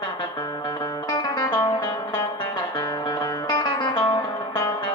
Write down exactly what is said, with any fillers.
(no speech)